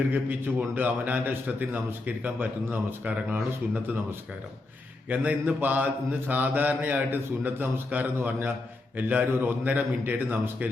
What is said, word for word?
ദീർഘിപ്പിച്ചുകൊണ്ട് അവനാൻ്റെ ഇഷ്ടത്തിന് നമസ്കരിക്കാൻ പറ്റുന്ന നമസ്കാരങ്ങളാണ് സുന്നത്ത് നമസ്കാരം. എന്നാൽ ഇന്ന് പാ ഇന്ന് സാധാരണയായിട്ട് സുന്നത്ത് നമസ്കാരം എന്ന് പറഞ്ഞാൽ എല്ലാവരും ഒരു ഒന്നര മിനിറ്റായിട്ട് നമസ്കരിക്കും.